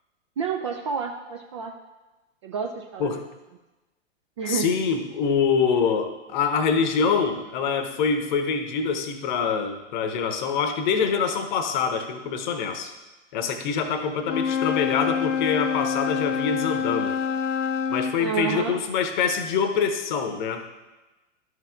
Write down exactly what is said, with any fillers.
Não, pode falar, pode falar. Eu gosto de falar Por desse assunto. sim, o a a religião, ela foi foi vendida, assim, pra pra geração eu acho que desde a geração passada, acho que não começou nessa. Essa aqui já tá completamente estrambelhada, porque a passada já vinha desandando. Mas foi vendida como Aham. se uma espécie de opressão, né.